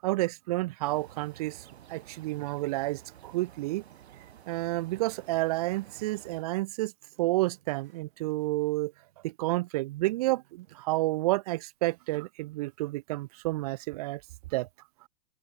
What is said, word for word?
I would explain how countries actually mobilized quickly uh, because alliances alliances forced them into the conflict, bringing up how one expected it be- to become so massive at depth.